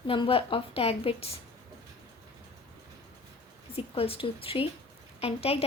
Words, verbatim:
number of tag bits is equals to three, and tag